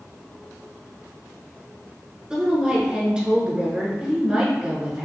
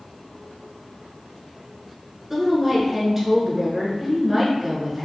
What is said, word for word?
The little white hen told the river that he might go with